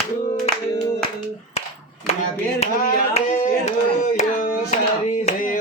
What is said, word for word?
to you. Happy birthday to you.